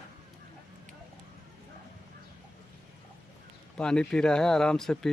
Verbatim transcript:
पानी पी रहा है, आराम से पी